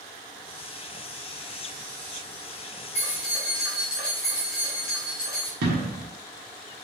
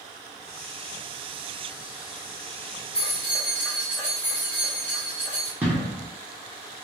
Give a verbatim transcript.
(no speech)